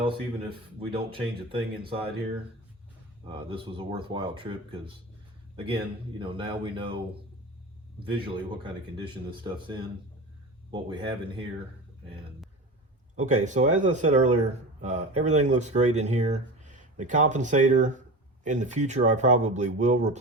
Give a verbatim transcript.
else, even if we don't change a thing inside here, uh, this was a worthwhile trip because, again, you know, now we know visually what kind of condition this stuff's in, what we have in here. And okay, so as I said earlier, uh, everything looks great in here. The compensator, in the future, I probably will replace.